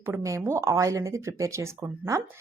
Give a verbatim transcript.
ఇప్పుడు మేము ఆయిల్ అనేది ప్రిపేర్ చేసుకుంటున్నాం.